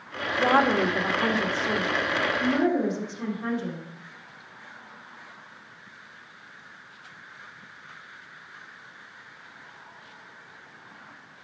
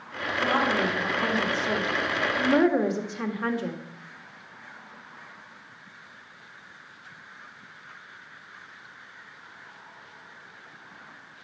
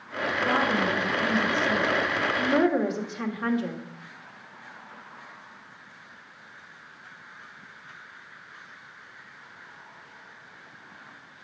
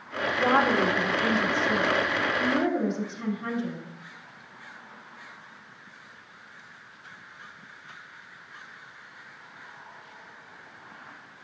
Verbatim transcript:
Waterloo but a hundred short. Murderers a ten hundred.